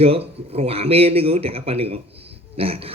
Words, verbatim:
Yo, rame niku, dek apa niku? Nah,